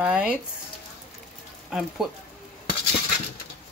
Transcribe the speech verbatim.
Right, and put